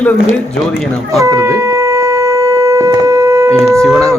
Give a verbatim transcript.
இருந்து ஜோதியை நான் பார்க்கறது சிவனா